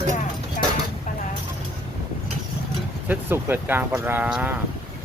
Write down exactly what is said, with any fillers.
กลางปลาร้าเซ็ตสุกเป็ดกลางปลาร้า